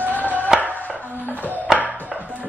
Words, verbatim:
(no speech)